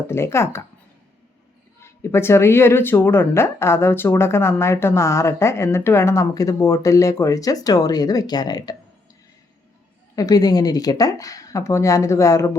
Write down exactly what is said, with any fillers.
ത്തിലേക്ക് ആക്കാം. ഇപ്പോൾ ചെറിയൊരു ചൂടുണ്ട്, അത് ചൂടൊക്കെ നന്നായിട്ടൊന്ന് ആറട്ടെ, എന്നിട്ട് വേണം നമുക്കിത് ബോട്ടിലേക്ക് ഒഴിച്ച് സ്റ്റോർ ചെയ്ത് വെക്കാനായിട്ട്. ഇപ്പോൾ ഇതിങ്ങനെ ഇരിക്കട്ടെ. അപ്പോൾ ഞാനിത് വേറൊരു